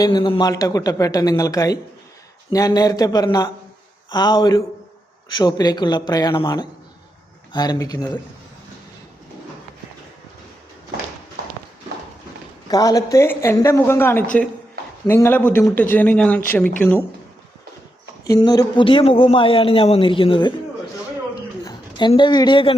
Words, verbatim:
നിന്നും മാൾട്ട കുട്ടപ്പേട്ട നിങ്ങൾക്കായി ഞാൻ നേരത്തെ പറഞ്ഞ ആ ഒരു ഷോപ്പിലേക്കുള്ള പ്രയാണമാണ് ആരംഭിക്കുന്നത്. കാലത്തെ എൻ്റെ മുഖം കാണിച്ച് നിങ്ങളെ ബുദ്ധിമുട്ടിച്ചതിന് ഞാൻ ക്ഷമിക്കുന്നു. ഇന്നൊരു പുതിയ മുഖവുമായാണ് ഞാൻ വന്നിരിക്കുന്നത്. എൻ്റെ വീഡിയോ